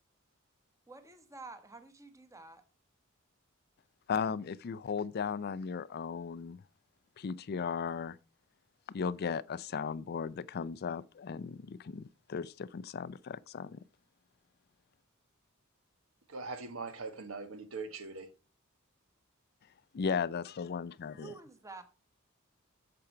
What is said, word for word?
What is that? How did you do that? Um, if you hold down on your own P T R, you'll get a soundboard that comes up, and you can. There's different sound effects on it. Gotta have your mic open though when you do it, Julie. Yeah, that's the one caveat. Who is that?